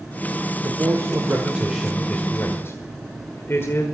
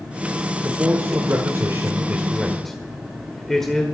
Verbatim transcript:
The force of repetition is great. It is